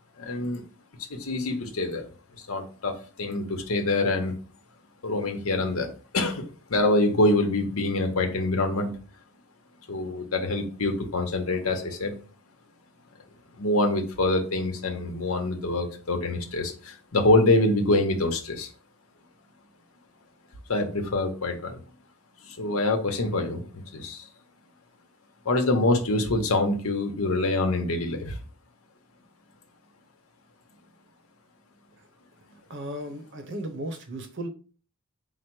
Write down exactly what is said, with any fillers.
and it's, it's easy to stay there. It's not a tough thing to stay there and roaming here and there. Wherever you go, you will be being in a quiet environment, so that help you to concentrate, as I said, move on with further things and move on with the works without any stress. The whole day will be going without stress. So I prefer quiet one. So I have a question for you, which is, what is the most useful sound cue you rely on in daily life? Um, I think the most useful